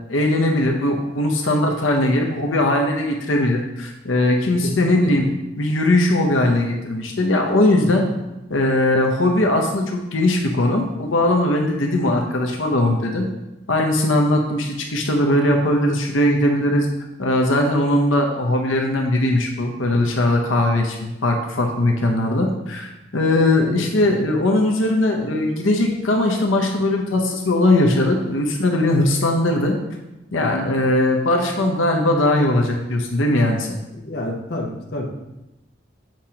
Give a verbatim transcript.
eğlenebilir. Bu, bunu standart haline gelip hobi haline de getirebilir. E, kimisi de ne bileyim bir yürüyüşü hobi haline getirmiştir. Ya o yüzden e, hobi aslında çok geniş bir konu. Bu bağlamda ben de dedim o arkadaşıma da onu dedim. Aynısını anlattım işte çıkışta da böyle yapabiliriz, şuraya gidebiliriz. E, zaten onun da hobilerinden biriymiş bu. Böyle dışarıda kahve içmek, farklı farklı mekanlarda. E, işte e, onun üzerine e, gidecektik ama işte başta böyle bir tatsız bir olay yaşadık. Üstüne de beni hırslandırdı. Ya e, barışmam galiba daha iyi olacak diyorsun değil mi yani sen? Yani tabii ki tabii.